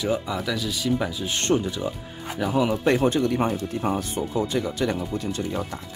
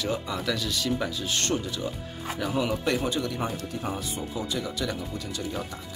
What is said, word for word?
折啊，但是新版是顺着折。然后呢，背后这个地方有个地方要锁扣，这个这两个部件这里要打